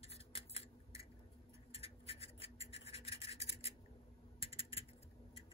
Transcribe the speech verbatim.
(no speech)